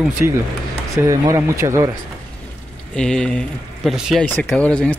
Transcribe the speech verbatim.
Un siglo, se demora muchas horas, eh, pero sí hay secadores en este